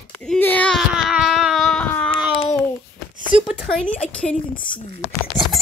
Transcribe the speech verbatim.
No! Super tiny, I can't even see you.